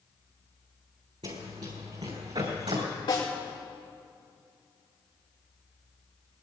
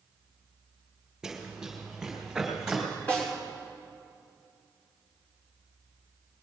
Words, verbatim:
(no speech)